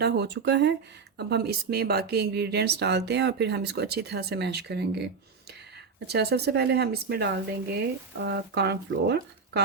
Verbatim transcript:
खट्टा हो चुका है। अब हम इसमें बाकी इंग्रेडिएंट्स डालते हैं और फिर हम इसको अच्छी तरह से मैश करेंगे। अच्छा, सबसे पहले हम इसमें डाल देंगे कॉर्नफ्लोर।